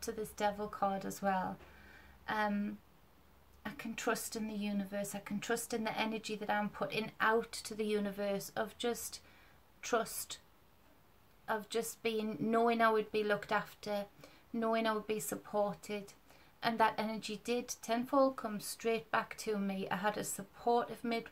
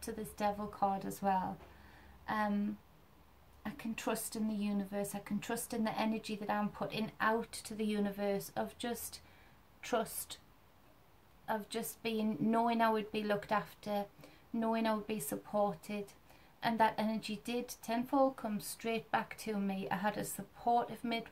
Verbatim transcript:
to this Devil card as well. Um, I can trust in the universe. I can trust in the energy that I'm putting out to the universe, of just trust, of just being, knowing I would be looked after, knowing I would be supported. And that energy did tenfold come straight back to me. I had a supportive mid